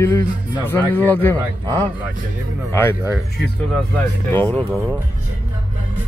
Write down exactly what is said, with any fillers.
Ili no, za Miladina. A? Ajde, ajde. Čisto da znaš. Dobro, dobro.